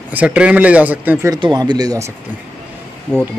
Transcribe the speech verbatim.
अच्छा ट्रेन में ले जा सकते हैं, फिर तो वहाँ भी ले जा सकते हैं। बहुत